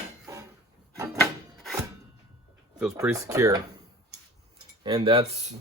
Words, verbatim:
Feels pretty secure. And that's